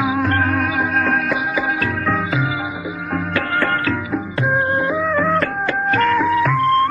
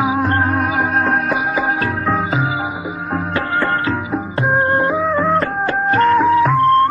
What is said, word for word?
(no speech)